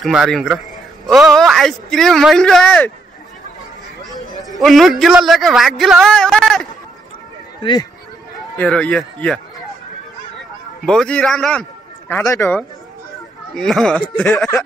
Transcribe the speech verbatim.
Kemarin kira, oh ice cream main deh, unuk gila leka bhag gila, oi, ये रो ये ये बहुजी राम राम कहाँ जाए तो नमस्ते।